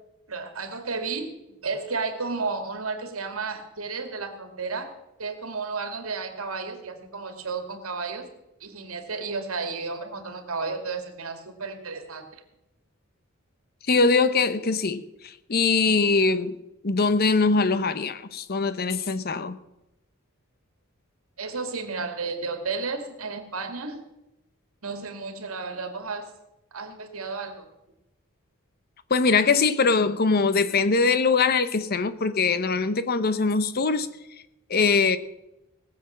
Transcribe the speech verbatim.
algo que vi es que hay como un lugar que se llama Jerez de la Frontera, que es como un lugar donde hay caballos y hacen como show con caballos y jinetes, y o sea, y hombres montando caballos, entonces se mira súper interesante. Sí, yo digo que, que sí. ¿Y dónde nos alojaríamos? ¿Dónde tenés pensado? Eso sí, mira, de, de hoteles en España, no sé mucho, la verdad. ¿Vos has, has investigado algo? Pues mira que sí, pero como depende del lugar en el que estemos, porque normalmente cuando hacemos tours, eh,